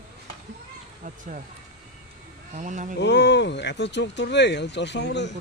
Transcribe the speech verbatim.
আচ্ছা আমার নামে ও এত চোখ তোর রে চশমা